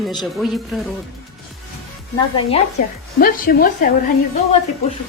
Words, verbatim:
неживої природи. На заняттях ми вчимося організовувати пошукові